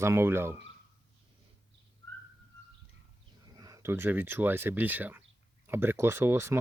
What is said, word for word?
замовляв. Тут вже відчувається більше абрикосового смаку.